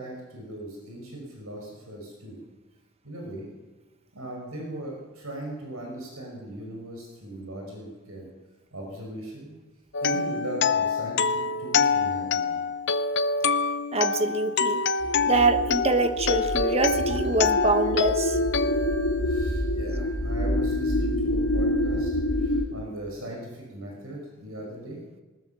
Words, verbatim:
back to those ancient philosophers too. In a way, uh, they were trying to understand the universe through logic and observation, even without the scientific tools we have now. Absolutely. Their intellectual curiosity was boundless. Yeah, I was listening to a podcast on the scientific method the other day,